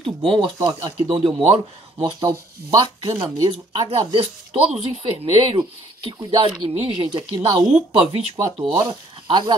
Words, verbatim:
Muito bom o hospital aqui de onde eu moro, um hospital bacana mesmo. Agradeço todos os enfermeiros que cuidaram de mim, gente, aqui na U P A vinte e quatro horas. Agradeço